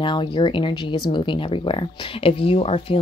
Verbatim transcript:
Now your energy is moving everywhere. If you are feeling